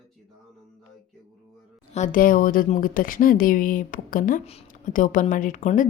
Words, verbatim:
ಅಧ್ಯಾಯ ಓದೋದು ಮುಗಿದ ತಕ್ಷಣ ದೇವಿ ಬುಕ್ಕನ್ನು ಮತ್ತೆ ಓಪನ್ ಮಾಡಿ ಇಟ್ಕೊಂಡು